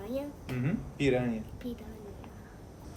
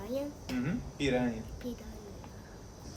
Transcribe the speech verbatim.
Piranha. Uhum. Piranha. Piranha.